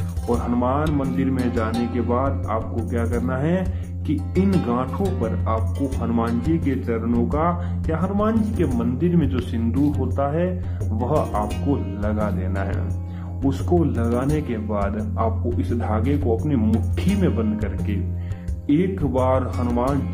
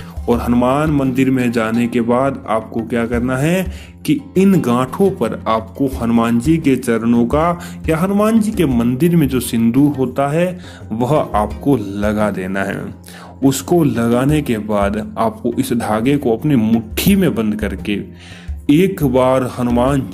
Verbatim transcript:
और हनुमान मंदिर में जाने के बाद आपको क्या करना है कि इन गांठों पर आपको हनुमान जी के चरणों का या हनुमान जी के मंदिर में जो सिंदूर होता है वह आपको लगा देना है। उसको लगाने के बाद आपको इस धागे को अपनी मुट्ठी में बंद करके एक बार हनुमान